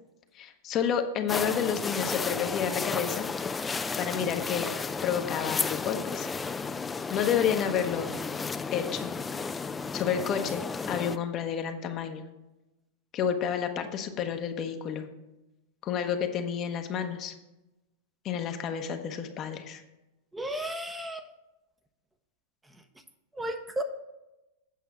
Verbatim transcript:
Solo el mayor de los niños se atrevió a girar la cabeza para mirar qué provocaba los golpes. No deberían haberlo hecho. Sobre el coche había un hombre de gran tamaño que golpeaba la parte superior del vehículo con algo que tenía en las manos. Eran las cabezas de sus padres.